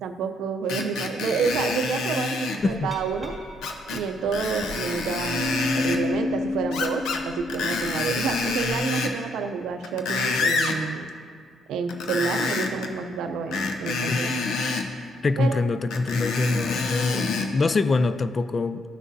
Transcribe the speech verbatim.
Tampoco juego FIFA. De o sea, llegué a probar un poquito de cada uno y en todos me gustaban horriblemente, así fueran bots, así que no tenía de... O sea, en general no tenía para jugar, creo que en, en celular me gusta mucho jugarlo en, en el celular. Te comprendo, te comprendo. Yo no, no, no soy bueno tampoco